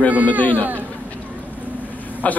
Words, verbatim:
River Medina. As